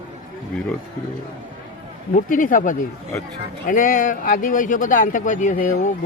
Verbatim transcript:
વિરોધ કર્યો મૂર્તિની સ્થાપના. અચ્છા. અને આદિવાસીઓ બધા આતંકવાદીઓ છે એવું